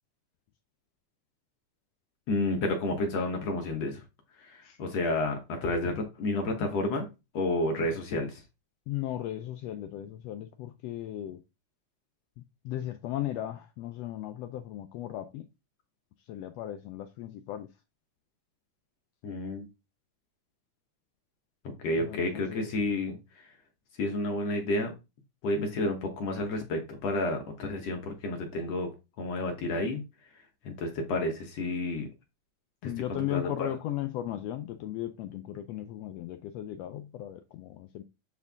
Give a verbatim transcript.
Mm, pero ¿cómo pensaba una promoción de eso? O sea, ¿a través de la pla- misma plataforma o redes sociales? No, redes sociales, redes sociales, porque de cierta manera, no sé, en una plataforma como Rappi, se le aparecen las principales. Mm, ok, ok, Entonces, no creo que sé. sí, sí es una buena idea. Voy a investigar un poco más al respecto para otra sesión porque no te tengo cómo debatir ahí. Entonces, ¿te parece si te estoy Yo te envío un contactando correo para... con la información, yo te envío de pronto un correo con la información ya que se ha llegado para ver cómo hacemos.